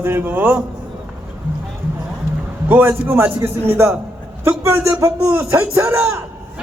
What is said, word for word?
들고 고하시고 마치겠습니다. 특별재판부 설치하라!